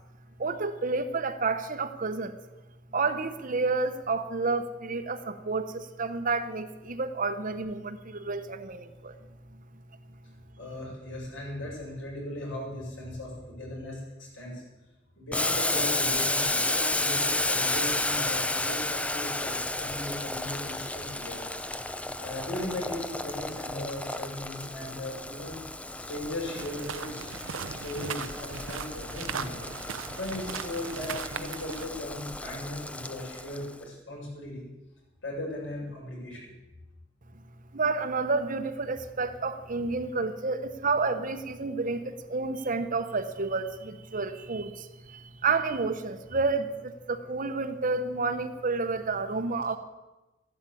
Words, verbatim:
or the playful affection of cousins. All these layers of love create a support system that makes even ordinary moments feel rich and meaningful. Uh, yes, and that's incredibly how this sense of togetherness extends beyond family relationships. Friendships, celebrations, festivals, school trips, and family gatherings together. Uh, during the kids' studies and the ceremonies, and uh, even strangers sharing foods, stories, uh, and testimonies. Friendship shows that universal turning kindness into a shared responsibility rather than an obligation. One another beautiful aspect of Indian culture is how every season brings its own scent of festivals, ritual, foods, and emotions. Where it's, it's the cool winter morning filled with the aroma of